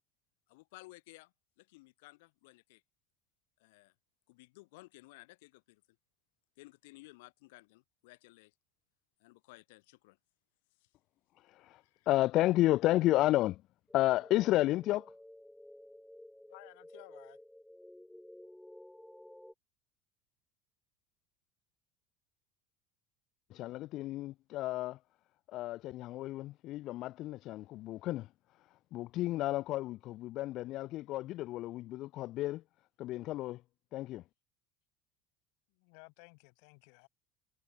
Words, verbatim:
abu palwe ke ya lakin mit kan ka lo nya ke eh ku big du gon ken wana da ke ga pirtin ken ko tin yuen ma tin kan kan ku ya chele an ba ko yeten shukran. Uh, thank you, thank you, Anon. Uh, Israel Intiok. Chan lagatin uh uh chan yang oi won yi ba Martin na chan ku bu kana bu ting na lan ko wi ko bu ben ben yal ki ko judet wala wi be ko ber ka ben ka loy. Thank you. Yeah, thank you, thank you.